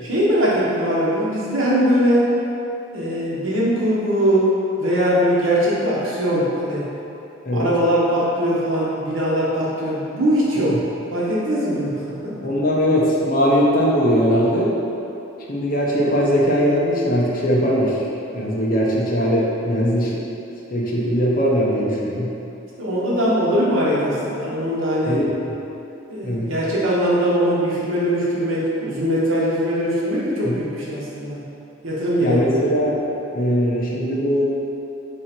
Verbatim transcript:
Şeyi merak ettim abi, bu dizide hani böyle e, bilim kurgu veya böyle gerçek bir aksiyon, hani Evet. arabalar patlıyor falan, binalar patlıyor. Bu hiç yok. Fark ettiniz mi bunu? Ondan evet maliyetten dolayı herhalde. Şimdi gerçi yapay zeka geldiği için artık şey yaparlar. Biraz böyle gerçekçi hale benzeşecek şekilde yaparlar diye düşünüyorum. İşte onda da o da bir maliyet aslında. Hani onu da hani Tabii. e, Evet. gerçek anlamda onu bir filme dönüştürmek, uzun metraj bir filme dönüştürmek de çok büyük bir şey aslında. Yatırım Yani gerektiriyor. mesela e, şimdi bu